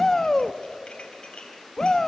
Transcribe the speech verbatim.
(no speech)